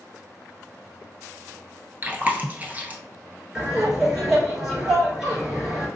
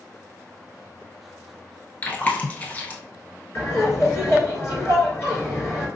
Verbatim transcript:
(no speech)